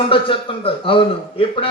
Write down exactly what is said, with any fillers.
చెప్తుంటది. అవును. ఎప్పుడైనా